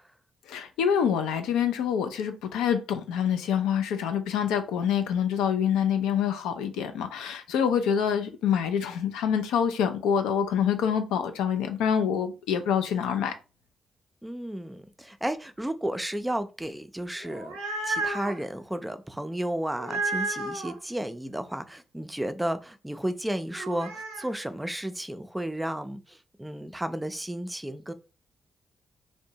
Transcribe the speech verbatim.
因为我来这边之后，我其实不太懂他们的鲜花市场，就不像在国内可能知道云南那边会好一点嘛，所以我会觉得买这种他们挑选过的，我可能会更有保障一点，不然我也不知道去哪儿买。嗯，哎，如果是要给就是其他人或者朋友啊、亲戚一些建议的话，你觉得你会建议说做什么事情会让，嗯，他们的心情更